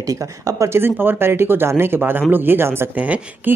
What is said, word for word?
ठीक है। अब परचेजिंग पावर पैरिटी को जानने के बाद हम लोग ये जान सकते हैं कि